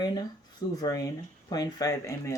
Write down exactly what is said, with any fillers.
Fluvarine zero point five milliliters.